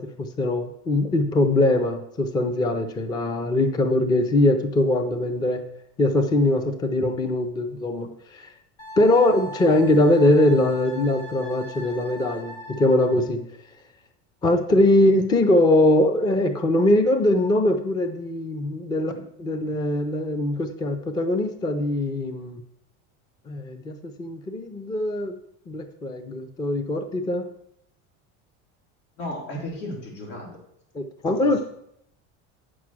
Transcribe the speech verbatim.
fossero un- il problema sostanziale, cioè la ricca borghesia e tutto quanto, mentre gli assassini una sorta di Robin Hood, insomma. Però c'è anche da vedere la- l'altra faccia della medaglia, mettiamola così. Altri, ti dico, eh, ecco, non mi ricordo il nome pure di, della, del, le- come si chiama, il protagonista di, eh, di Assassin's Creed Black Flag, te lo ricordi te? No, è perché io non ci ho giocato. Eh, Quando lo,